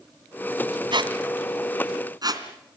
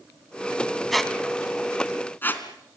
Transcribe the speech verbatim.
(no speech)